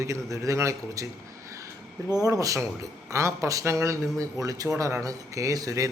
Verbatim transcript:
അനുഭവിക്കുന്ന ദുരിതങ്ങളെക്കുറിച്ച് ഒരുപാട് പ്രശ്നങ്ങളുണ്ട്. ആ പ്രശ്നങ്ങളിൽ നിന്ന് ഒളിച്ചോടാനാണ് കെ സുരേന്ദ്രൻ